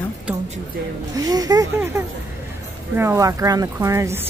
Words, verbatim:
Don't you dare. We're gonna walk around the corner just